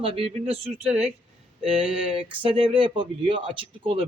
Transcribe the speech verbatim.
birbirine sürterek e, kısa devre yapabiliyor. Açıklık olabiliyor.